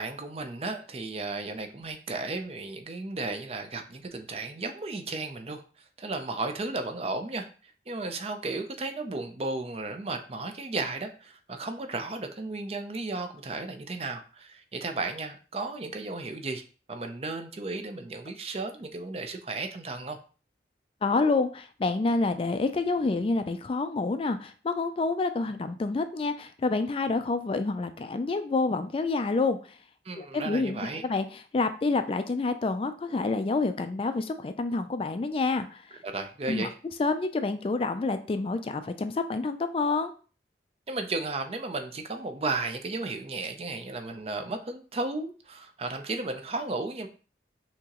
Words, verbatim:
Bạn của mình á, thì, ờ, dạo này cũng hay kể về những cái vấn đề như là gặp những cái tình trạng giống y chang mình luôn. Thế là mọi thứ là vẫn ổn nha, nhưng mà sao, kiểu, cứ thấy nó buồn buồn rồi nó mệt mỏi kéo dài đó, mà không có rõ được cái nguyên nhân, lý do cụ thể là như thế nào. Vậy theo bạn nha, có những cái dấu hiệu gì mà mình nên chú ý để mình nhận biết sớm những cái vấn đề sức khỏe tâm thần không? Có luôn, bạn nên là để ý các dấu hiệu như là bạn khó ngủ nè, mất hứng thú với các hoạt động từng thích nha, rồi bạn thay đổi khẩu vị hoặc là cảm giác vô vọng kéo dài luôn. Những Ừm, cái ra biểu là như hiện này vậy, các bạn lặp đi lặp lại trên hai tuần á, có thể là dấu hiệu cảnh báo về sức khỏe tâm thần của bạn đó nha. trời trời, ghê Mình nhận vậy! biết sớm giúp cho bạn chủ động với lại tìm hỗ trợ và chăm sóc bản thân tốt hơn. Nhưng mà trường hợp nếu mà mình chỉ có một vài những cái dấu hiệu nhẹ chẳng hạn như là mình, ờ, mất hứng thú, hoặc thậm chí là mình khó ngủ nha.